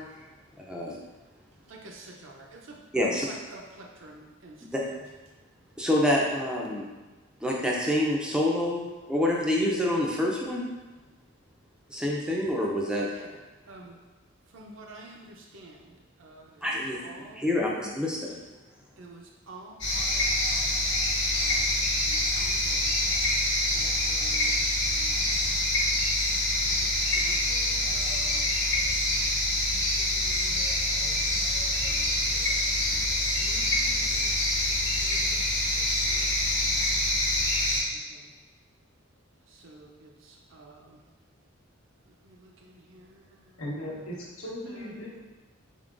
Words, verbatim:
Uh, like a sitar. It's a, yes. Like a plectrum instrument. That, so that, um, like that same solo or whatever, they used it on the first one? The same thing, or was that? Um, from what I understand, uh, I didn't even hear. I was listening. It was all. And uh, it's totally